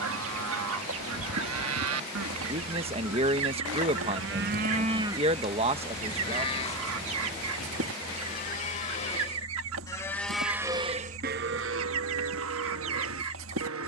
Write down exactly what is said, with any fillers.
Weakness and weariness grew upon him, and he feared the loss of his wealth.